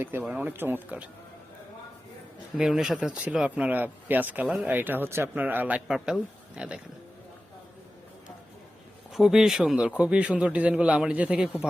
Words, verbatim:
দেখতে পারেন অনেক চমৎকার। মেরুনের সাথে ছিল আপনারা পেঁয়াজ কালার, আর এটা হচ্ছে আপনার লাইট পার্পল। দেখেন খুবই সুন্দর, খুবই সুন্দর ডিজাইনগুলো আমার নিজে থেকে খুব